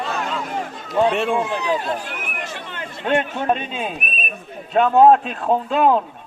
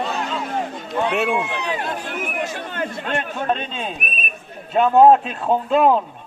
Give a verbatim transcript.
بیرون. یک جماعت خوندان